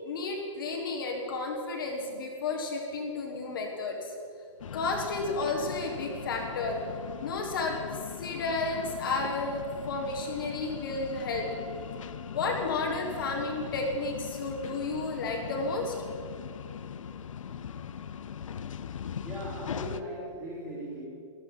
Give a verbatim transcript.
need training and confidence before shifting to new methods. Cost is also a big factor. No subsidies are for machinery will help. What modern farming techniques do you like the most? Yeah, I like drip irrigation.